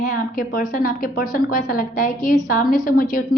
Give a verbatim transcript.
हैं आपके पर्सन, आपके पर्सन को ऐसा लगता है कि सामने से मुझे उतनी